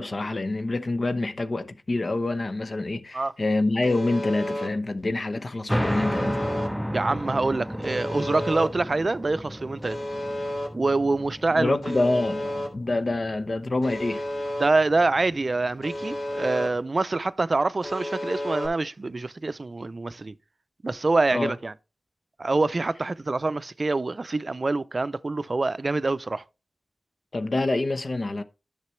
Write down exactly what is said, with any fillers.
بصراحة، لأن بريكنج باد محتاج وقت كبير أوي، وأنا مثلا إيه اه آه، معايا يومين تلاتة فاهم، فاديني حاجة تخلص في يومين تلاتة. يا عم هقول لك، آه، اوزراك اللي أنا قلت لك عليه ده ده يخلص في يومين ثلاثه، ومشتعل دروك ده ده ده ده دراما إيه؟ ده ده عادي، آه، امريكي، آه، ممثل حتى هتعرفه، بس انا مش فاكر اسمه لأن انا مش مش بفتكر اسم الممثلين، بس هو اه هيعجبك يعني. هو في حتى حته العصابه المكسيكيه وغسيل الاموال والكلام ده كله، فهو جامد قوي بصراحه. طب ده ألاقيه مثلا على